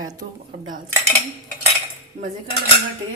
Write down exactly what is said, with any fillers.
तो अब डाल सकते हैं। मज़े का लगेगा टेस्ट।